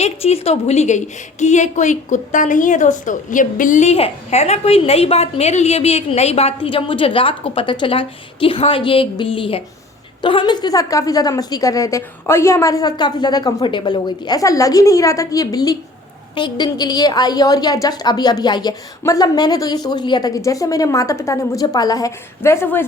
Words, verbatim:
एक चीज़ तो भूल ही गई कि ये कोई कुत्ता नहीं है दोस्तों, ये बिल्ली है। है ना कोई नई बात? मेरे लिए भी एक नई बात थी जब मुझे रात को पता चला कि हाँ ये एक बिल्ली है। तो हम इसके साथ काफ़ी ज़्यादा मस्ती कर रहे थे और ये हमारे साथ काफ़ी ज़्यादा कंफर्टेबल हो गई थी। ऐसा लग ही नहीं रहा था कि ये बिल्ली एक दिन के लिए आई है और या जस्ट अभी अभी आई है। मतलब मैंने तो ये सोच लिया था कि जैसे मेरे माता पिता ने मुझे पाला है वैसे वो